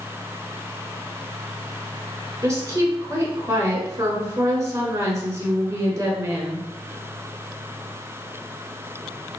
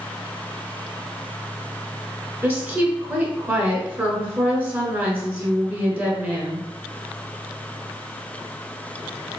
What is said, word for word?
Just keep quite quiet, for before the sun rises you will be a dead man.